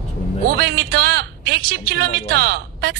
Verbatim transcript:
좋네. 오백 미터 앞 백십 킬로미터.